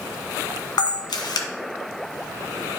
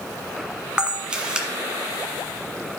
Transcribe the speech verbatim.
(no speech)